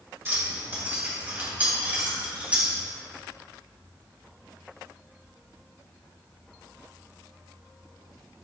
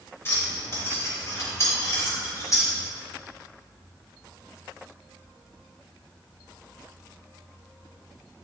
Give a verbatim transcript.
(no speech)